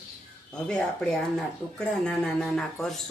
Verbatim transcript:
હવે આપણે આના ટુકડા નાના નાના કરશું.